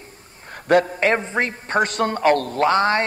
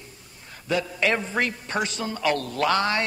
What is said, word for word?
that every person alive